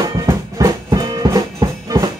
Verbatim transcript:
(no speech)